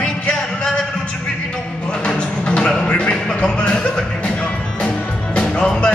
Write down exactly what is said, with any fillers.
Min kärlek, don't you be no more. Now remember, come back, come back.